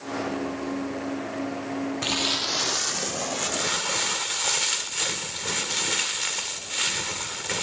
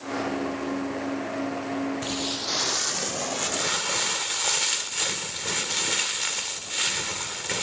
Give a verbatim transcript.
(no speech)